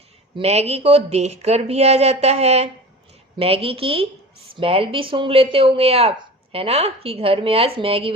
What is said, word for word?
Maggi को देखकर भी आ जाता है। मैगी की स्मेल भी सूंघ लेते होंगे आप, है ना, कि घर में आज मैगी